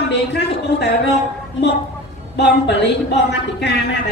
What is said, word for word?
để khai thuộc công tờ rộng một bom bờ lý bom mát cả